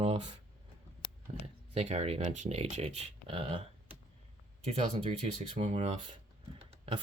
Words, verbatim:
off. I think I already mentioned H H. Uh, two thousand three two six one went off.